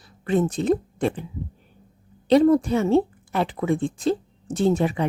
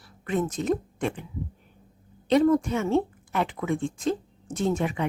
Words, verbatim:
Green chilli দেবেন। এর মধ্যে আমি অ্যাড করে দিচ্ছি জিঞ্জার গার্লিক